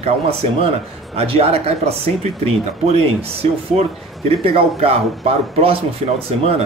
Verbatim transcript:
Ficar uma semana, a diária cai para cento e trinta. Porém, se eu for querer pegar o carro para o próximo final de semana,